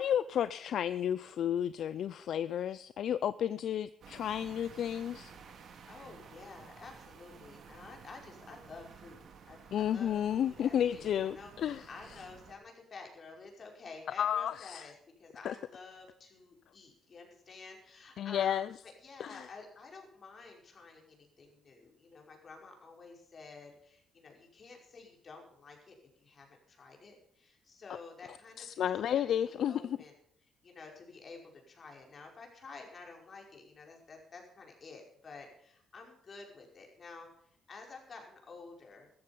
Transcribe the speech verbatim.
do you approach trying new foods or new flavors? Are you open to trying new things? Oh yeah, absolutely. And I, I just I love food. I, I love food. Mhm. Me Every I too. know I know, sound like a fat girl. It's okay. Fat girl Oh. status because I love to eat. You understand? Um, but Yes. yeah, I, I don't mind trying anything new. You know, my grandma always said, you know, you can't say you don't like it if you haven't tried it. So that kind of just Smart keeps lady. me open, you know, to be able to try it. Now, if I try it and I don't like it, you know, that's that that's kind of it. But I'm good with it. Now, as I've gotten older,